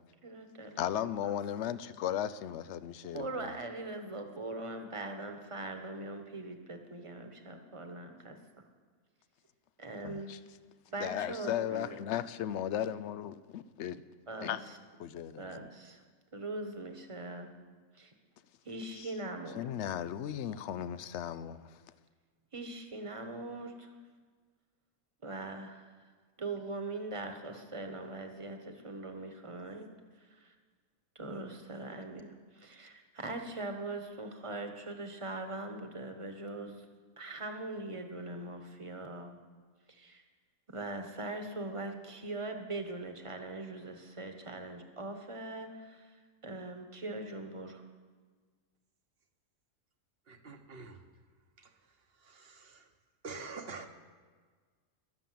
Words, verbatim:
الان مامان من چی کاره است این وسط میشه؟ برو علی رضا برو، من بعدم فردا میام پیویت بهت میگم امشب حالا خستم. در اکثر وقت نقش مادر ما رو به کجا روز میشه هیچکی نمورد. چه نروی این خانم سمو، هیچکی نمورد. و دومین درخواست اعلام وضعیتتون رو میخواین درسته رای میدم. هرچی بازتون خارج شده شهروند بوده به جز همون یه دونه مافیا. و سر صحبت کیا بدون چالش روز سه چالش آفه. کیا جون برو.